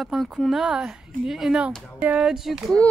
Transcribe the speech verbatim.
Le sapin qu'on a, il est énorme. Et euh, du coup,